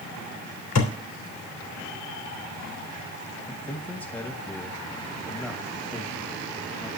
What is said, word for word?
Infants had a fear, but not